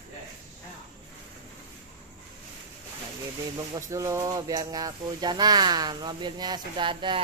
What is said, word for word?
Lagi dibungkus dulu biar nggak kehujanan. Mobilnya sudah ada.